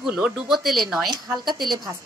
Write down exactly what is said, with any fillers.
গুলো ডুবো তেলে নয় হালকা তেলে ভাজতে